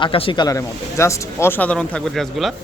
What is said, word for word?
আকাশি কালারের মধ্যে, জাস্ট অসাধারণ থাকবে ড্রেসগুলো।